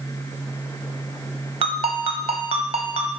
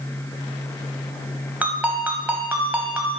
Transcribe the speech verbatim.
(no speech)